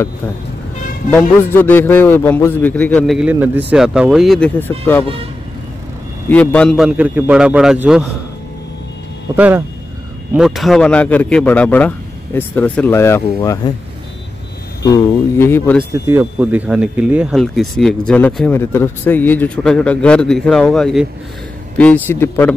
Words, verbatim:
लगता है। बम्बूस जो देख रहे हो, बम्बूस बिक्री करने के लिए नदी से आता हुआ, ये देख सकते हो आप, ये बन बन करके बड़ा बड़ा जो होता है ना, मोटा बना करके बड़ा बड़ा इस तरह से लाया हुआ है। तो यही परिस्थिति आपको दिखाने के लिए हल्की सी एक झलक है मेरी तरफ से। ये जो छोटा छोटा घर दिख रहा होगा, ये पीएचई डिपार्टमेंट